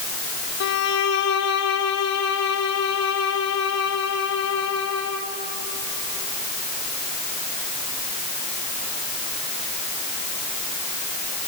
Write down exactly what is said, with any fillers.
(no speech)